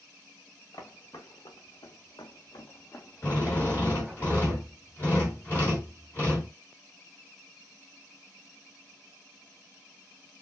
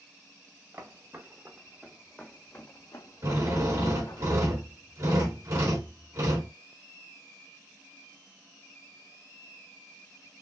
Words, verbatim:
(no speech)